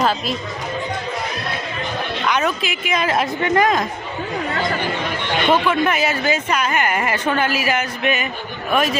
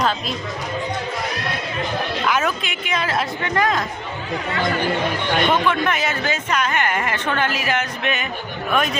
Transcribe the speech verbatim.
ভাবি আরো কে কে আর আসবে না? খোকন ভাই আসবে, হ্যাঁ হ্যাঁ সোনালিরা আসবে, ওই যে